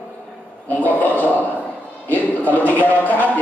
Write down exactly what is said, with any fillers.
Mengkok sok. Itu kalau tiga rakaat